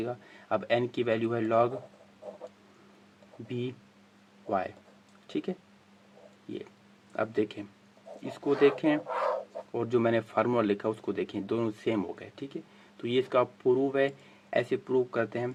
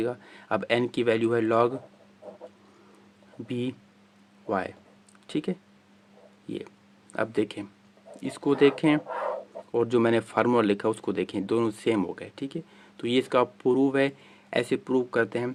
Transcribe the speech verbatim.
अब n की value है log बी वाई, ठीक है। ये अब देखें, इसको देखें और जो मैंने फार्मूला लिखा उसको देखें, दोनों सेम हो गए, ठीक है। तो ये इसका प्रूफ है, ऐसे प्रूव करते हैं।